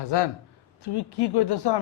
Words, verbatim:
হাসান তুমি কি কইতেছো?